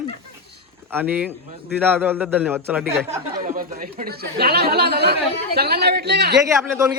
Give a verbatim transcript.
आणि ती दादाबद्दल धन्यवाद. चला ठीक आहे, घे घे आपले दोन.